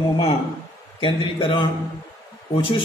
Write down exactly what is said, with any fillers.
કેન્દ્રીકરણ ઓછું